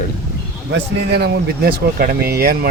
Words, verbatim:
ಬಸ್ನಿಂದ ನಮಗೆ ಬಿಸ್ನೆಸ್ಗಳು ಕಡಿಮೆ ಏನು